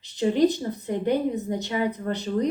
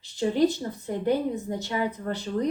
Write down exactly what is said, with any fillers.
Щорічно в цей день відзначають важливі